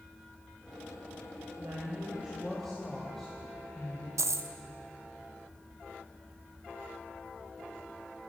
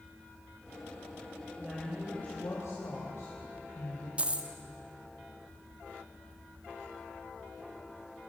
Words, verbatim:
Language was taught in